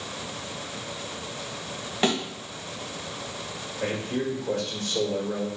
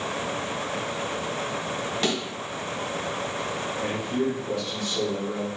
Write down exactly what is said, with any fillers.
And here the question, so